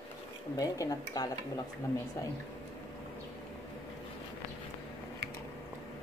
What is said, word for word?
Ano ba yan? Kinakalat mo lang sa lamesa eh.